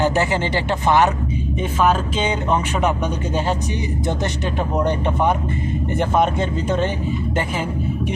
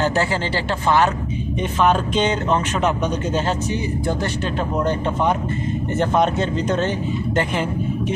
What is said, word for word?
দেখেন এটা একটা পার্ক, এই পার্কের অংশটা আপনাদেরকে দেখাচ্ছি, যথেষ্ট একটা বড় একটা পার্ক। এই যে পার্কের ভিতরে দেখেন কি